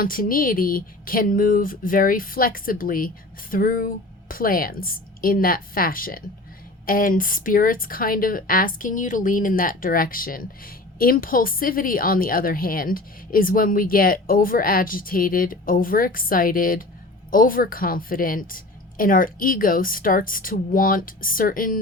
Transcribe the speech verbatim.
spontaneity can move very flexibly through plans in that fashion. And Spirit's kind of asking you to lean in that direction. Impulsivity, on the other hand, is when we get over-agitated, overexcited, overconfident, and our ego starts to want certain